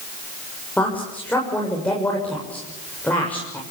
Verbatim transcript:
Fox struck one of the dead water cats, flashed at